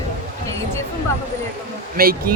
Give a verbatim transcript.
making